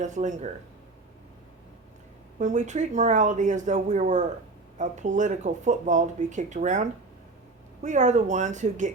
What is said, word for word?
doth linger. When we treat morality as though we were a political football to be kicked around, we are the ones who get